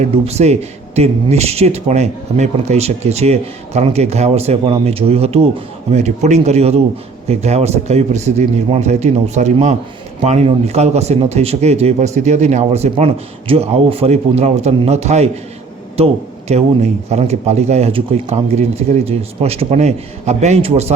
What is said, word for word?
ડૂબશે તે નિશ્ચિતપણે અમે પણ કહી શકીએ છીએ, કારણ કે ગયા વર્ષે પણ અમે જોયું હતું, અમે રિપોર્ટિંગ કર્યું હતું કે ગયા વર્ષે કઈ પરિસ્થિતિ નિર્માણ થઈ હતી નવસારીમાં, પાણીનો નિકાલ કશે ન થઈ શકે જેવી પરિસ્થિતિ હતી. ને આ વર્ષે પણ જો આવું ફરી પુનરાવર્તન ન થાય તો કહેવું નહીં, કારણ કે પાલિકાએ હજુ કોઈ કામગીરી નથી કરી. જે સ્પષ્ટપણે આ બે ઇંચ વરસાદ